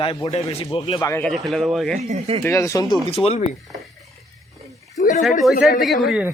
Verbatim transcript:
তাই বোর্ডে বেশি বকলে বাঘের কাছে ফেলে দেবো। ঠিক আছে সন্তু কিছু বলবি? তুই ওই সাইড থেকে ঘুরিয়ে নে।